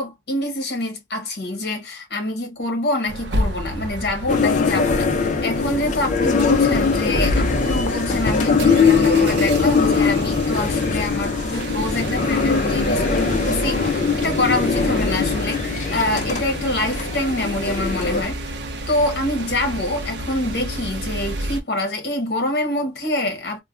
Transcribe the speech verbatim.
ইনডিসিশনে আছি যে আমি কি করব নাকি করব না, মানে যাব নাকি যাব না। এখন যেহেতু আপনি বলছেন যে আপনি বলছেন আমি চিন্তা করে দেখলাম যে আমি তো আসলে আমার ক্লোজ একটা ফ্রেন্ডের বিয়ে করতেছি, এটা করা উচিত হবে না আসলে, এটা একটা লাইফ টাইম মেমোরি আমার মনে হয়। তো আমি যাব, এখন দেখি যে কি করা যায় এই গরমের মধ্যে।